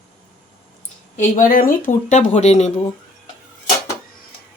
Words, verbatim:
এইবারে আমি পুরটা ভরে নেব।